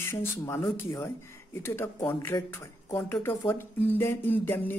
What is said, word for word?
Insurance মানে কি হয়, এটা একটা কন্ট্রাক্ট হয়। Contract of what? ইন্ডেমনিটি